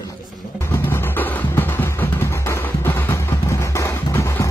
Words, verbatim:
(no speech)